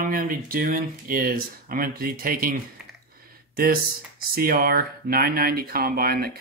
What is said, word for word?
What I'm going to be doing is I'm going to be taking this C R nine ninety combine that